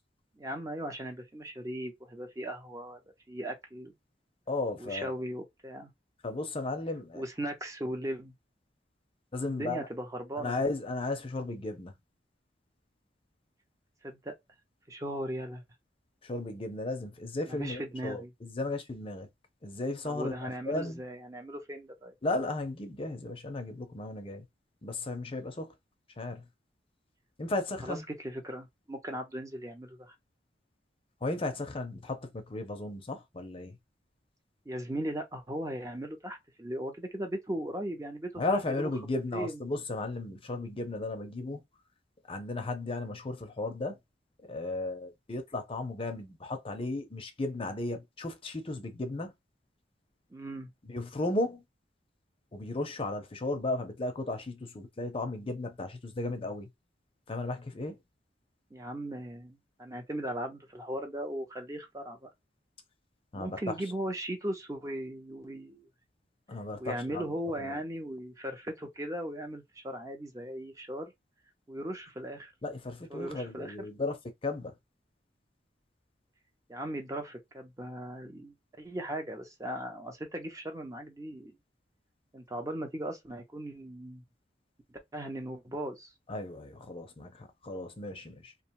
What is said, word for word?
يا عم ايوه، عشان يبقى في مشاريب وهيبقى في قهوة وهيبقى في اكل اه ف... وشوي وبتاع فبص يا معلم، وسناكس ولب. لازم الدنيا بقى. هتبقى انا خربانة. عايز انا عايز فشار بالجبنه. تصدق؟ فشار يلا. فشار بالجبنه لازم. في... ازاي ما فيلم جاش من في غير فشار؟ دماغي. ازاي ما جاش في دماغك؟ ازاي في طب سهره وده هنعمله افلام؟ ازاي؟ هنعمله فين ده طيب؟ لا لا، هنجيب جاهز يا باشا، انا هجيب لكم معاه وانا جاي. بس مش هيبقى سخن. مش عارف. ينفع يتسخن؟ خلاص جت لي فكرة، ممكن عبده ينزل يعمله تحت. هو ينفع يتسخن يتحط في ميكرويف اظن، صح ولا ايه؟ يا زميلي لا، هو هيعمله تحت في اللي هو كده كده بيته قريب، يعني بيته هيعرف تحت يا يعمله دوب بالجبنه. اصل خطوتين. بص يا معلم، الفشار بالجبنه ده انا بجيبه. عندنا حد يعني مشهور في الحوار ده. آه بيطلع طعمه جامد. بحط عليه مش جبنه عاديه، شفت شيتوس بالجبنه؟ امم. بيفرمه وبيرشه على الفشار بقى، فبتلاقي قطع شيتوس وبتلاقي طعم الجبنه بتاع شيتوس ده جامد قوي. فاهم انا بحكي في ايه؟ يا عم هنعتمد على عبده في الحوار ده وخليه يخترع بقى. انا ما ممكن يجيب برتاحش. هو الشيتوس وي... وي... انا ما برتاحش مع ويعمله هو الحوار ده. يعني، ويفرفته كده ويعمل فشار عادي زي اي فشار، ويرشه في الاخر. لا مش هو يفرفته يرش في ايه، الاخر؟ يضرب في الكبه. يا عم يتضرب في الكبة، اي حاجة بس. آه، اصل انت تجيب فشار من معاك دي، انت عقبال ما تيجي اصلا هيكون دهن وباظ. ايوه ايوه، خلاص معاك حق، خلاص ماشي ماشي.